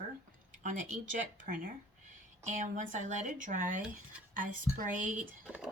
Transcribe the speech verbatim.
on an inkjet printer. And once I let it dry, I sprayed